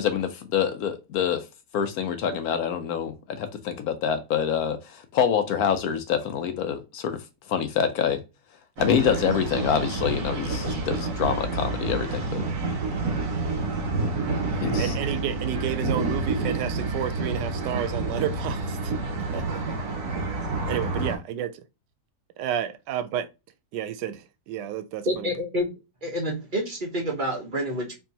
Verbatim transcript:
I mean, the, the the the first thing we're talking about, I don't know, I'd have to think about that, but uh, Paul Walter Hauser is definitely the sort of funny fat guy. I mean, he does everything, obviously, you know, he's, he does drama, comedy, everything, but... And, and, he gave, and he gave his own movie, Fantastic Four, three and a half stars on Letterboxd. Anyway, but yeah, I get you. Uh, uh, but yeah, he said, yeah, that, that's funny. And, and, and the interesting thing about Brendan, which